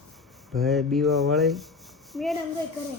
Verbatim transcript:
ભાઈ બીવા વળે મેડમ કઈ કરે